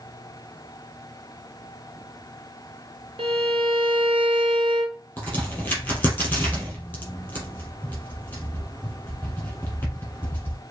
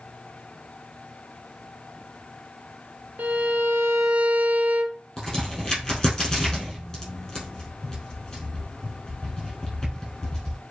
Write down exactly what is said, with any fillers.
(no speech)